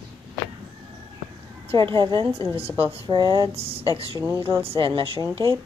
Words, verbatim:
Thread Heaven's invisible threads, extra needles, and measuring tape.